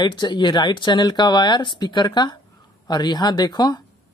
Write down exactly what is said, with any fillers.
ये right channel का wire speaker का, और यहाँ देखो